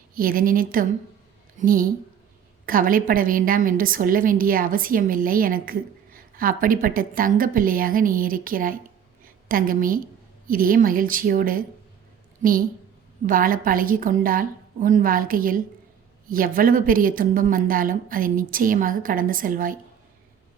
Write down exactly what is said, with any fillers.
எதை நினைத்தும் நீ கவலைப்பட வேண்டாம் என்று சொல்ல வேண்டிய அவசியமில்லை எனக்கு. அப்படிப்பட்ட தங்க பிள்ளையாக நீ இருக்கிறாய். தங்கமே, இதே மகிழ்ச்சியோடு நீ வாழ பழகி கொண்டால் உன் வாழ்க்கையில் எவ்வளவு பெரிய துன்பம் வந்தாலும் அதை நிச்சயமாக கடந்து செல்வாய்.